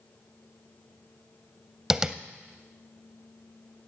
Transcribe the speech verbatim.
(no speech)